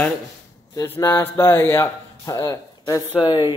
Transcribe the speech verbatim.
It's a nice day out. Uh, let's see.